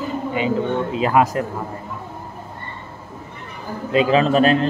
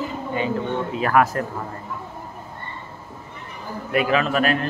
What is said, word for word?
And वो यहाँ से बाहर आएगा। प्लेग्राउंड बनाए हैं